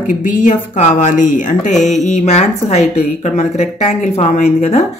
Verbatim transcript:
BF కావాలి అంటే ఈ మ్యాన్స్ హైట్ ఇక్కడ మనకి రెక్టాంగిల్ ఫామ్ అయింది కదా